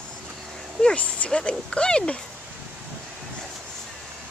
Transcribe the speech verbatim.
You're swimming good.